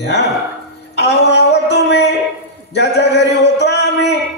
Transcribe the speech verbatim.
या आओ आओ तुम्ही ज्याच्या घरी होतो आम्ही